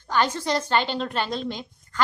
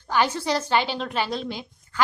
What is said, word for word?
isosceles right angle triangle में